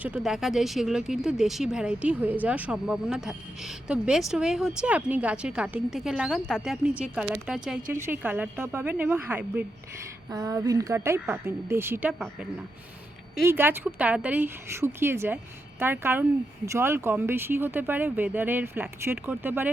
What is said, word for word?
ছোটো দেখা যায় সেগুলো কিন্তু দেশি ভ্যারাইটি হয়ে যাওয়ার সম্ভাবনা থাকে। তো বেস্ট ওয়ে হচ্ছে আপনি গাছের কাটিং থেকে লাগান, তাতে আপনি যে কালারটা চাইছেন সেই কালারটাও পাবেন এবং হাইব্রিড ভিনকাটাই পাবেন, দেশিটা পাবেন না। এই গাছ খুব তাড়াতাড়ি শুকিয়ে যায়, তার কারণ জল কম বেশি হতে পারে, ওয়েদারের ফ্ল্যাকচুয়েট করতে পারে,